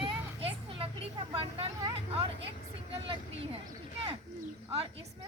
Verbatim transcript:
एक लकड़ी का बंडल है और एक सिंगल लकड़ी है, ठीक है। और इसमें